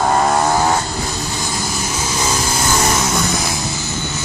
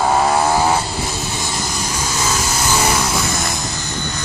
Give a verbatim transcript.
(no speech)